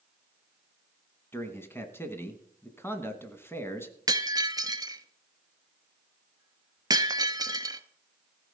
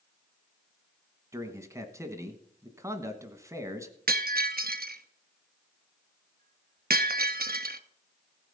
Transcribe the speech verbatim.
During his captivity, the conduct of affairs